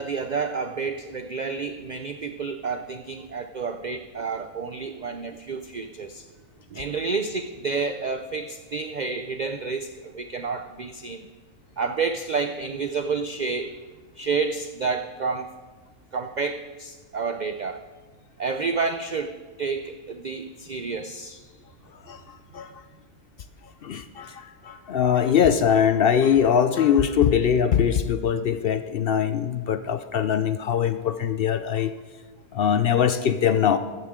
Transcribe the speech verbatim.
The other updates regularly, many people are thinking uh, to update are only one a few futures. In realistic, they uh, fix the hi- hidden risk we cannot be seen. Updates like invisible shade, shades that com- compacts our data. Everyone should take the serious. Uh, yes, and I also used to delay updates because they felt annoying. But after learning how important they are, I uh, never skip them now.